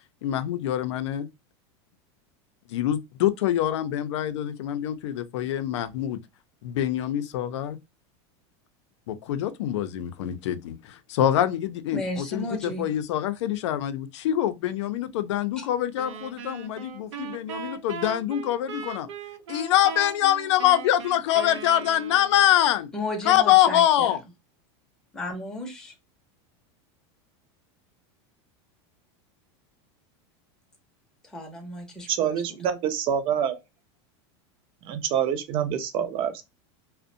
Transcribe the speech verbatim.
این محمود یار منه. دیروز دو تا یارم بهم رأی داده که من بیام توی دفاعی محمود بنیامین ساغر. با کجاتون بازی میکنید جدی؟ ساغر میگه دی... حسین تو دفاعی ساغر خیلی شرمندی بود. چی گفت؟ بنیامین رو تا دندون کاور کرد. خودت هم اومدی گفتی بنیامین رو تا دندون کاور میکنم. اینا بنیامین مافیاتون رو کاور کردن نه من. تباها مموش تا الان مایکش چالش میدم به ساغر. من چالش میدم به ساغر.